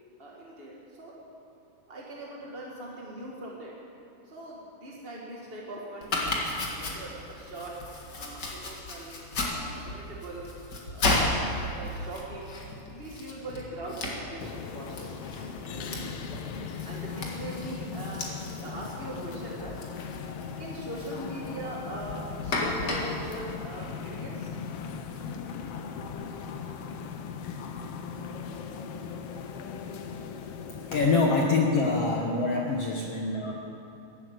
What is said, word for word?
uh, in there. So I can able to learn something new from that. So this type, this type of one short, suitable, and shocking. This usually ground communication process. And the next thing, uh, ask you a question: can social media uh, Yeah, no, I think uh, what happens is when uh,